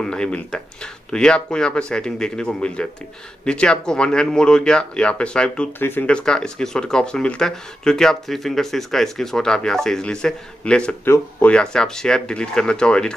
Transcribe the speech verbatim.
नहीं मिलता है। तो ये आपको यहाँ पे सेटिंग देखने को मिल जाती है। नीचे आपको वन हैंड मोड हो गया, यहाँ पे स्वाइप टू थ्री फिंगर्स का स्क्रीनशॉट का ऑप्शन मिलता है, जो कि आप थ्री फिंगर से इसका स्क्रीनशॉट आप यहाँ से इजीली से ले सकते हो और यहाँ से आप शेयर डिलीट करना चाहो, एडिट